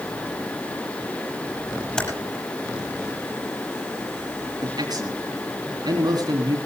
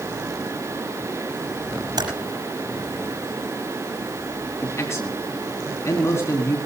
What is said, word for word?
Excellent. And most of you